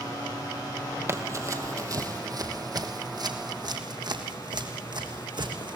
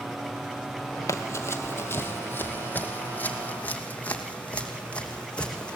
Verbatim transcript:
(no speech)